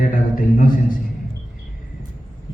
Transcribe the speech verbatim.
ಆಗುತ್ತೆ ಇನ್ನೋಸೆನ್ಸಿ.